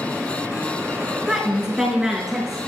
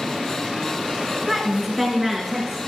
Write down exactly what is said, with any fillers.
Threatened if any man attempts